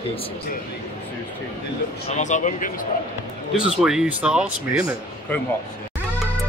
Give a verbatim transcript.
pieces. And I was like, when we get this back? This is what you used to ask me, isn't it? Chrome Hearts.